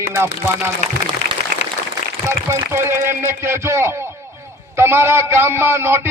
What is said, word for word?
આપવાના નથી. સરપંચોએ એમને કહેજો તમારા ગામમાં નોટિસ